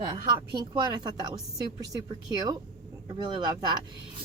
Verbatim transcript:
the hot pink one. I thought that was super, super cute. I really love that.